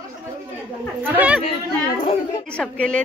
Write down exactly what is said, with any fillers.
सबके लिए